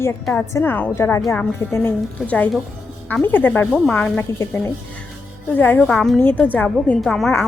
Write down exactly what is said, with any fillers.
একটা আছে না, ওটার আগে আম খেতে নেই। তো যাই হোক, আমি খেতে পারবো, মা নাকি খেতে নেই। তো যাই হোক, আম নিয়ে তো যাবো, কিন্তু আমার